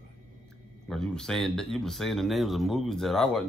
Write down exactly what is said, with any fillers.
But you were saying that you were saying the names of movies that I wasn't